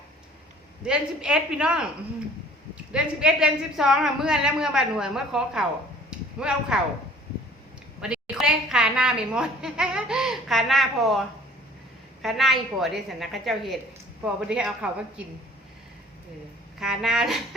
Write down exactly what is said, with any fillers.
เดือนสิบเอ็ดพี่น้องเดือนสิบเอ็ดเดือนสิบสองอ่ะเมื่อแล้วเมื่อบ้านหน่วยเมื่อขอเข่าเมื่อเอาเข่าวันนี้เขาได้ขาหน้าไม่หมดขาหน้าพอขาหน้าอีพอได้สันนะข้าเจ้าเห็ดพอวันนี้เอาเข่ามากินขาหน้า